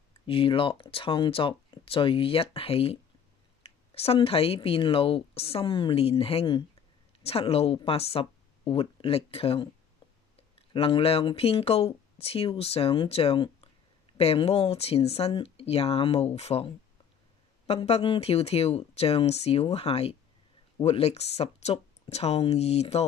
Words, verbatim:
娛樂創作聚一起，身體變老心年輕，七老八十活力強，能量偏高超想像，病魔纏身也無妨，蹦蹦跳跳像小孩，活力十足創意多。